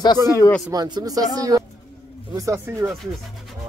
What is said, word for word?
It's serious, man. So Mister Serious. Mister Serious, this.